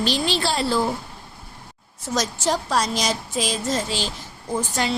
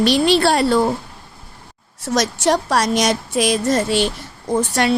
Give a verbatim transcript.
मी निघालो. स्वच्छ पाण्याचे झरे ओसंड